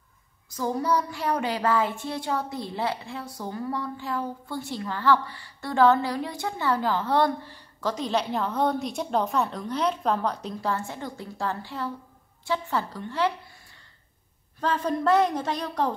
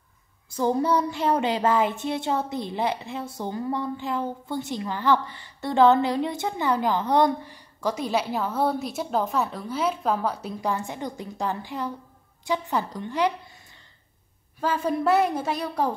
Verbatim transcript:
số mol theo đề bài chia cho tỷ lệ theo số mol theo phương trình hóa học. Từ đó nếu như chất nào nhỏ hơn, có tỷ lệ nhỏ hơn thì chất đó phản ứng hết và mọi tính toán sẽ được tính toán theo chất phản ứng hết. Và phần B người ta yêu cầu